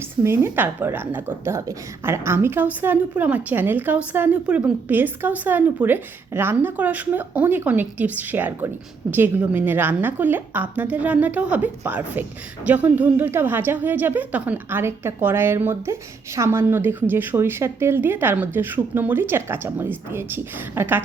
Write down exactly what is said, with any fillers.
মেনে তারপর রান্না করতে হবে। আর আমি কাউসার নূপুর, আমার চ্যানেল কাউসার নূপুর এবং পেজ কাউসার নূপুরে রান্না করার সময় অনেক অনেক টিপস শেয়ার করি, যেগুলো মেনে রান্না করলে আপনাদের রান্নাটাও হবে পারফেক্ট। যখন ধুন্দুলটা ভাজা হয়ে যাবে তখন আরেকটা কড়াইয়ের মধ্যে সামান্য দেখুন যে সরিষার তেল দিয়ে তার মধ্যে শুকনো মরিচ আর কাঁচামরিচ দিয়েছি। আর